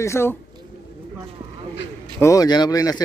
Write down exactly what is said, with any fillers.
Isa oh. Oo, dyan na pala yung nasa